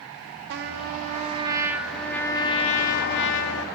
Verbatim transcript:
(no speech)